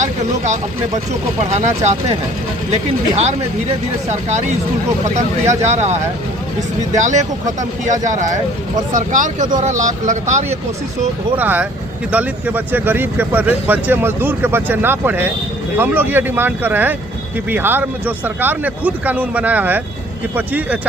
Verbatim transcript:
बिहार के लोग अपने बच्चों को पढ़ाना चाहते हैं, लेकिन बिहार में धीरे धीरे सरकारी स्कूल को ख़त्म किया जा रहा है, विश्वविद्यालय को ख़त्म किया जा रहा है और सरकार के द्वारा लगातार ये कोशिश हो, हो रहा है कि दलित के बच्चे, गरीब के बच्चे, मजदूर के बच्चे ना पढ़ें। हम लोग ये डिमांड कर रहे हैं कि बिहार में जो सरकार ने खुद कानून बनाया है कि पच्चीस